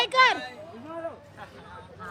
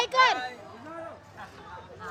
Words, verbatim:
Second.